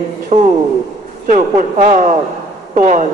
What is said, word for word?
处这不二断